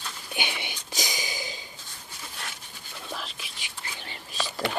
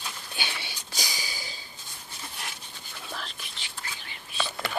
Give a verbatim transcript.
Evet. Bunlar küçük büyümemişti.